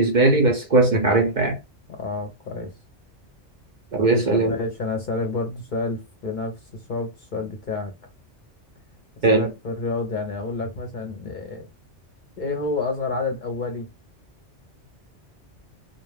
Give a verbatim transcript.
بالنسبة لي، بس كويس إنك عارفها يعني. اه كويس. طب اسأل يلا. ماشي، انا اسألك برضه سؤال في نفس صعوبة السؤال بتاعك. اسألك في الرياض، يعني اقول لك مثلا، آه، ايه هو اصغر عدد اولي؟